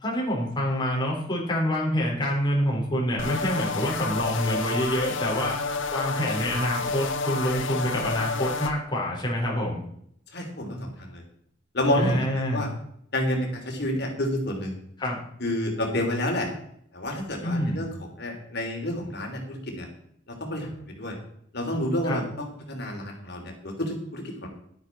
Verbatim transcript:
เท่าที่ผมฟังมาเนาะคือการวางแผนการเงินของคุณเนี่ยไม่ใช่เหมือนกับว่าสำรองเงินไว้เยอะๆแต่ว่าวางแผนในอนาคตคุณลงทุนไปกับอนาคตมากกว่าใช่ไหมครับผมใช่ครับผมทั้งสองทางเลยเรามองอย่างนี้ว่าการเงินในการใช้ชีวิตเนี่ยก็คือส่วนหนึ่งครับคือเราเตรียมไว้แล้วแหละแต่ว่าถ้าเกิดว่าในเรื่องของในเรื่องของร้านเนี่ยธุรกิจเนี่ยเราต้องบริหารไปด้วยเราต้องรู้ด้วยว่าเราต้องพัฒนาร้านของเราเนี่ยหรือธุรกิจของ